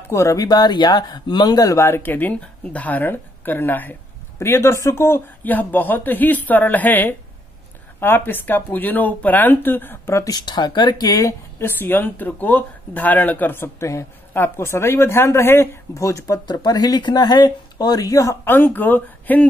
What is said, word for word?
आपको रविवार या मंगलवार के दिन धारण करना है। प्रिय दर्शकों, यह बहुत ही सरल है। आप इसका पूजनोपरांत प्रतिष्ठा करके इस यंत्र को धारण कर सकते हैं। आपको सदैव ध्यान रहे, भोजपत्र पर ही लिखना है और यह अंक हिंदी